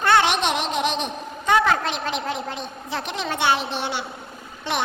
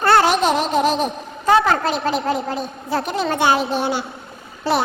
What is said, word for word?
હા રહી ગઈ રહી ગઈ રહી ગઈ તો પણ પડી પડી પડી પડી જો કેટલી મજા આવી ગઈ એને